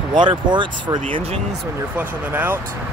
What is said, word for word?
water ports for the engines when you're flushing them out.